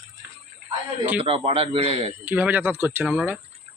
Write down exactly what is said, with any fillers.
ভাড়া বেড়ে গেছে। কিভাবে যাতায়াত করছেন আপনারা?